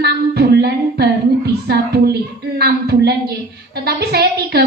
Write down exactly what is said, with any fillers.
enam bulan baru bisa pulih. Enam bulan ya. Tetapi saya tiga